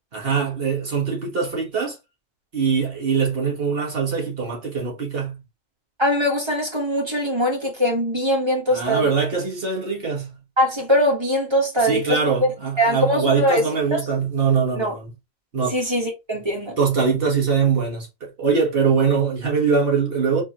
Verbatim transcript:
Ajá, le- son tripitas fritas y, y les ponen como una salsa de jitomate que no pica. A mí me gustan es con mucho limón y que queden bien, bien Ah, ¿verdad tostaditas. que así sí saben ricas? Así, pero bien Sí, tostaditas claro. porque A- quedan a- como aguaditas no me suavecitas. gustan. No, no, no, no, No. no. Sí, No, sí, sí, te entiendo. tostaditas sí saben buenas. Pe- Oye, pero bueno, ya me dio hambre. Luego